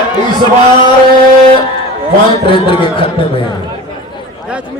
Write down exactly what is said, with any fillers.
इस बार पॉइंट रेंदर के खाते में